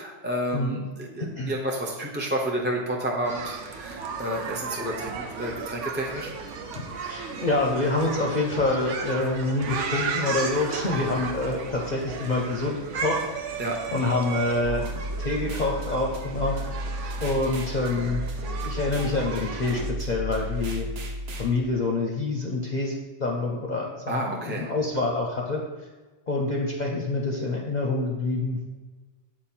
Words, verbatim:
Mhm. Ähm, äh, irgendwas, was typisch war für den Harry-Potter-Abend, äh, essens oder Trink äh, getränketechnisch? Ja, also wir haben uns auf jeden Fall, äh, nie betrunken oder so. Wir haben, äh, tatsächlich immer gesund gekocht Ja. und haben, äh, Tee gekocht auch immer. Und, ähm, ich erinnere mich an den Tee speziell, weil die Familie so 'ne riesen Teesammlung oder Ah, Sammlung okay. Auswahl auch hatte. Und dementsprechend ist mir das in Erinnerung geblieben.